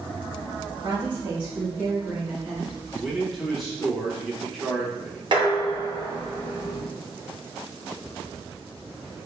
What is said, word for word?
Rodney's face grew very green at that. Went into his store to get the chart ready.